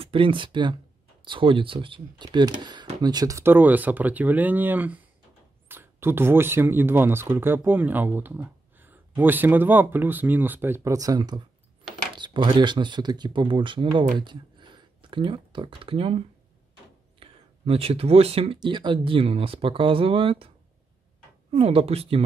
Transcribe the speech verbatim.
в принципе, сходится все. Теперь, значит, второе сопротивление. Тут восемь и два, насколько я помню. А, вот оно. восемь и два плюс-минус пять процентов. Погрешность все-таки побольше. Ну, давайте. Ткнем. Так, ткнем. Значит, восемь и один у нас показывает. Ну, допустимо.